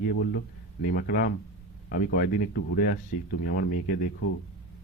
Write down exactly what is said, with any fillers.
গিয়ে বলল, নেমাকরাম, আমি কয়েকদিন একটু ঘুরে আসছি, তুমি আমার মেয়েকে দেখো।